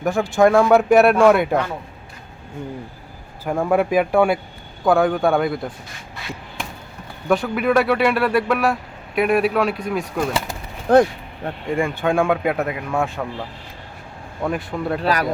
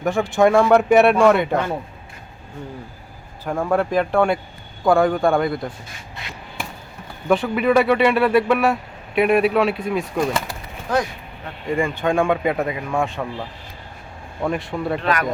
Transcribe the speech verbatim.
দর্শক ছয় নাম্বার পেয়ারের নর এটা। হুম ছয় নাম্বারের পেয়ারটা অনেক করা হইব তারা ভাই কইতাছে। দর্শক ভিডিওটা কেউ টেনে টেনে দেখবেন না, টেনে টেনে দেখলে অনেক কিছু মিস করবেন। এই দেন ছয় নাম্বার পেয়ারটা দেখেন, মাশাআল্লাহ অনেক সুন্দর একটা